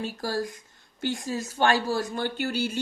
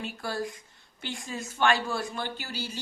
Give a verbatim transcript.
chemicals, pieces, fibers, mercury,